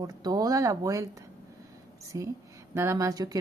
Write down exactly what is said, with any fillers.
por toda la vuelta, ¿sí? Nada más yo quiero